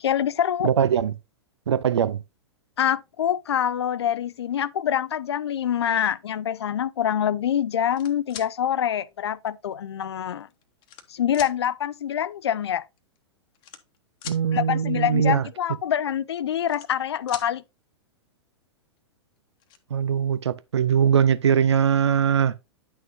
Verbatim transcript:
kayak lebih seru. Berapa jam? Berapa jam? Aku kalau dari sini aku berangkat jam lima, nyampe sana kurang lebih jam tiga sore. Berapa tuh? enam, sembilan, delapan, sembilan jam ya? delapan, sembilan hmm, jam ya. Itu aku berhenti di rest area dua kali. Aduh, capek juga nyetirnya.